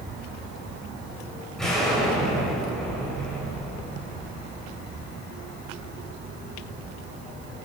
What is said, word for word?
(no speech)